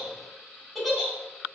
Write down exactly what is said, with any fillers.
(no speech)